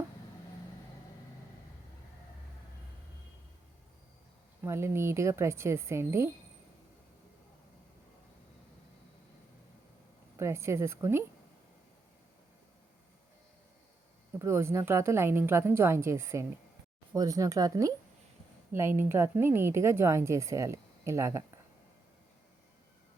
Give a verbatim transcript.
మళ్ళీ నీట్గా ప్రెస్ చేసేయండి. ప్రెస్ చేసేసుకుని ఇప్పుడు ఒరిజినల్ క్లాత్ లైనింగ్ క్లాత్ని జాయిన్ చేసేయండి. ఒరిజినల్ క్లాత్ని లైనింగ్ క్లాత్ని నీట్గా జాయిన్ చేసేయాలి ఇలాగా.